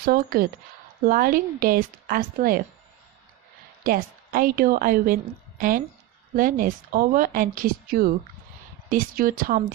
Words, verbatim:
so good, lying there asleep. That's I do I went and leaned over and kissed you. Did you, Tom?